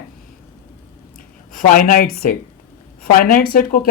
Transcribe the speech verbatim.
finite set, finite set को क्या